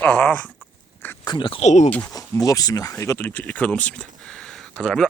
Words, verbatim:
아, 큽니다. 어우, 무겁습니다. 이것도 일 킬로그램 넘습니다. 가져갑니다.